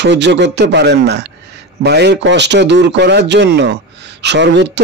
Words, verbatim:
সহ্য করতে পারেন না। ভাইয়ের কষ্ট দূর করার জন্য সর্বোত্তম